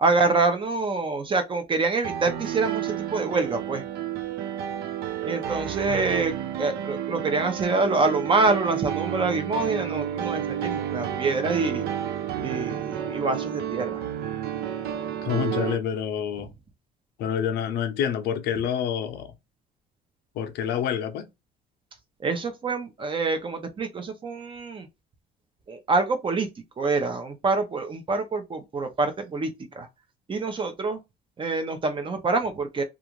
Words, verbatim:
agarrarnos, o sea, como querían evitar que hiciéramos ese tipo de huelga, pues. Y entonces lo, lo querían hacer a lo, a lo malo, lanzando bombas lacrimógenas, nosotros nos defendimos, las piedras y, y, y vasos de tierra. Cónchale, pero, pero yo no, no entiendo por qué lo, por qué la huelga, pues. Eso fue, eh, como te explico, eso fue un, un, algo político, era un paro, por, un paro por, por, por parte política. Y nosotros eh, nos, también nos paramos porque